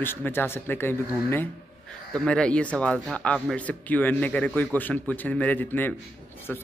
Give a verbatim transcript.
Tourist में जा सकते हैं कहीं भी घूमने। तो मेरा ये सवाल था, आप मेरे से क्यू एन ए करें, कोई क्वेश्चन पूछें, मेरे जितने